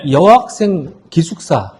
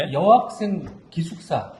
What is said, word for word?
여학생 기숙사